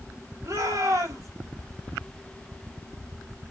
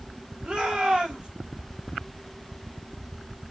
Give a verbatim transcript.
(no speech)